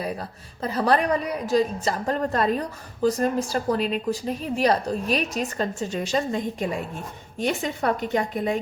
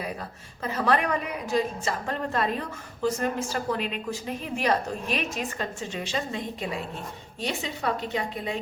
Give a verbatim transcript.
जाएगा। पर हमारे वाले जो एग्जाम्पल बता रही हूँ उसमें मिस्टर कोनी ने कुछ नहीं दिया, तो ये चीज़ कंसिडरेशन नहीं कहलाएगी, ये सिर्फ आपकी क्या कहलाएगी,